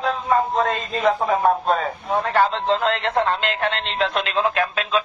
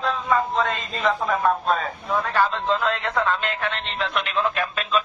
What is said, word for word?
নাম করে এই নির্বাচনের নাম করে অনেক আবেগঘন হয়ে গেছেন। আমি এখানে নির্বাচনী কোনো ক্যাম্পেইন